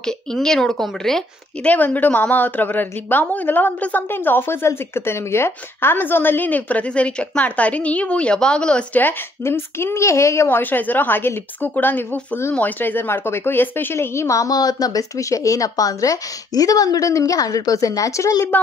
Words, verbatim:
Okay, ಹಿಂಗೆ ನೋಡ್ಕೊಂಬಿಡ್ರಿ. ಇದೇ ಬಂದ್ಬಿಟ್ಟು ಮಾಮಾ ಅರ್ತ್ ಅವರ ಲಿಪ್ ಬಾಮು. ಇದೆಲ್ಲ ಬಂದ್ಬಿಟ್ಟು ಸಮಟೈಮ್ಸ್ ಆಫರ್ಸಲ್ಲಿ ಸಿಕ್ಕುತ್ತೆ ನಿಮಗೆ. ಅಮೆಝಾನಲ್ಲಿ ನೀವು ಪ್ರತಿ ಸರಿ ಚೆಕ್ ಮಾಡ್ತಾ ಇರಿ. ನೀವು ಯಾವಾಗಲೂ ಅಷ್ಟೇ ನಿಮ್ಮ ಸ್ಕಿನ್ಗೆ ಹೇಗೆ ಮಾಯಿಶ್ಚರೈಸರೋ ಹಾಗೆ ಲಿಪ್ಸ್ಗೂ ಕೂಡ ನೀವು ಫುಲ್ ಮಾಯಿಶ್ಚರೈಸರ್ ಮಾಡ್ಕೋಬೇಕು. ಎಸ್ಪೆಷಲಿ ಈ ಮಾಮಾ ಅರ್ತ್ನ ಬೆಸ್ಟ್ ವಿಷಯ ಏನಪ್ಪ ಅಂದರೆ ಇದು ಬಂದ್ಬಿಟ್ಟು ನಿಮಗೆ hundred percent natural lip balm